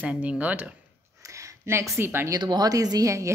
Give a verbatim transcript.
ascending order. Next C part, ये तो बहुत ईजी है, ये